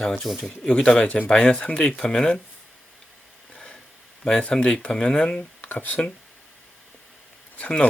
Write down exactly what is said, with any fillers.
여기다가 이제 마이너스 삼 대입하면은 마이너스 삼 대입하면은 값은 삼 나오죠.